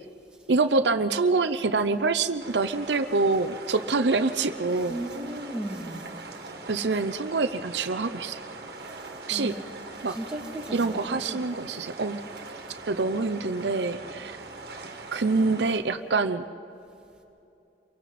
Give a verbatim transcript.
이것보다는 천국의 계단이 훨씬 더 힘들고 좋다 그래가지고 음. 요즘에는 천국의 계단 주로 하고 있어요. 혹시 음. 막 이런 거 하시는 거 있으세요? 어, 진짜 너무 힘든데 근데 약간